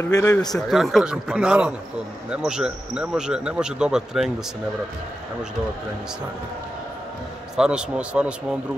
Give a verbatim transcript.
Nerviraju se tu. Ja kažem, pa naravno, to ne može, ne može, ne može dobar trening da se ne vrati. Ne može dobar trening da se ne vrati. Stvarno smo, stvarno smo u ovom drugom